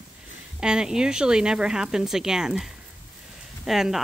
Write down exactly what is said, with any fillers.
and it usually never happens again. And